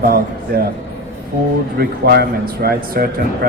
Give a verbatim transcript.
about the food requirements, right? Certain